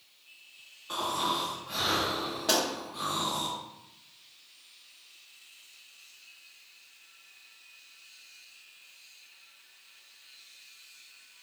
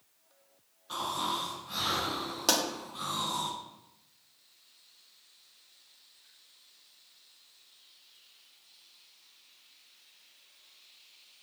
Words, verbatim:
(no speech)